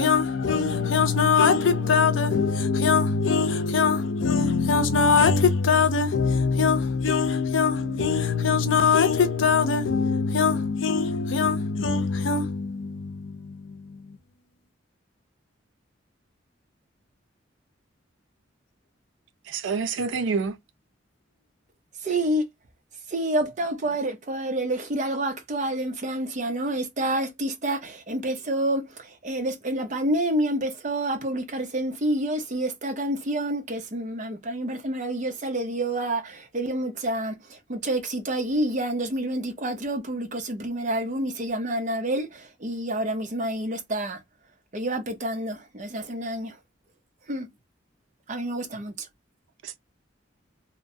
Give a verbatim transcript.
rien, rien, je n'aurais plus peur de rien, rien, rien, je n'aurais plus peur de rien, rien, rien, je n'aurais plus peur de rien, rien, rien. Eso debe ser de You. Sí, sí, optó por, por elegir algo actual en Francia, ¿no? Esta artista empezó eh, en la pandemia, empezó a publicar sencillos y esta canción, que es, para mí me parece maravillosa, le dio, a, le dio mucha, mucho éxito allí y ya en dos mil veinticuatro publicó su primer álbum y se llama Annabelle y ahora mismo ahí lo está, lo lleva petando desde hace un año. A mí me gusta mucho.